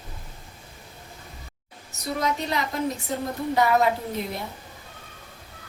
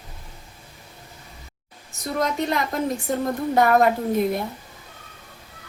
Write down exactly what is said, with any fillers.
सुरुवातीला आपण मिक्सरमधून डाळ वाटून घेऊया.